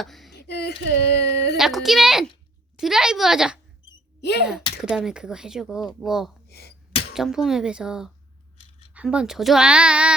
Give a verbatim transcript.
야 쿠키맨 드라이브 하자. 예. 그 다음에 그거 해주고 뭐 점프맵에서 한번 져줘. 아